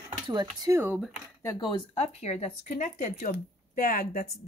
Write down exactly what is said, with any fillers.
to a tube that goes up here that's connected to a bag that's